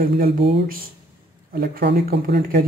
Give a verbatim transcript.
terminal boards, electronic component carrier.